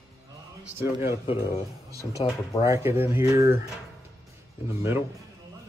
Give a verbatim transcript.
Still got to put a some type of bracket in here in the middle.